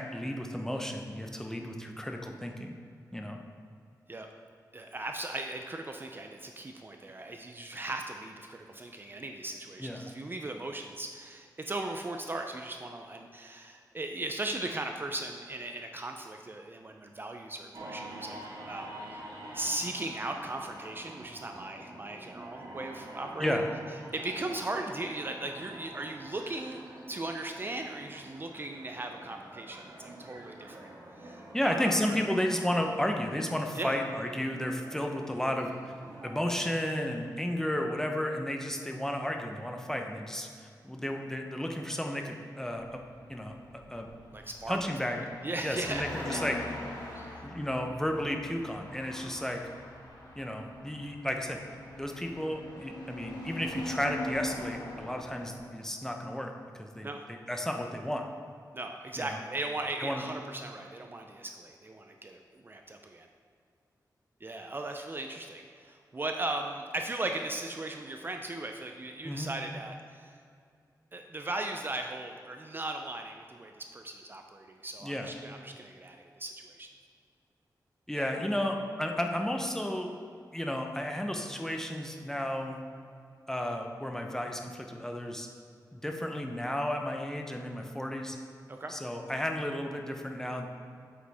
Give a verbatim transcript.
lead with emotion. You have to lead with your critical thinking, you know? Yeah, yeah absolutely. I, I, critical thinking, it's a key point there. I, you just have to lead with critical thinking in any of these situations. Yeah. If you lead with emotions, it's over before it starts. You just want to, and it, especially the kind of person in a, in a conflict, uh, when, when values are in question, who's like um, seeking out confrontation, which is not my my general way of operating. Yeah. It becomes hard to deal. Like, like you're, you, are you looking to understand, or are you just looking to have a confrontation? It's like totally different. Yeah, I think some people, they just want to argue. They just want to fight, yeah. argue. They're filled with a lot of emotion and anger or whatever, and they just they want to argue. They want to fight, and they just they they're looking for someone they could uh, uh you know a, a like punching bag. Yeah. Yes, yeah. And they can just like you know verbally puke on, and it's just like you know you, you, like I said, those people. I mean, even if you try to de-escalate, a lot of times it's not going to work because they, no. they that's not what they want. No, exactly. They don't want. They want one hundred percent right. They don't want to de-escalate. They want to get it ramped up again. Yeah. Oh, that's really interesting. What um, I feel like in this situation with your friend too, I feel like you, you mm-hmm. decided that the values that I hold are not aligning with the way this person is operating. So yeah. I'm just, I'm just going to get out of this situation. Yeah, you know, I'm, I'm also, you know, I handle situations now uh, where my values conflict with others differently now at my age. I'm in my forties. Okay. So I handle it a little bit different now